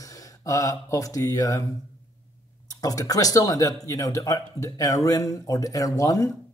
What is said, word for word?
uh, of the um, of the crystal, and that, you know, the, the R one or the R one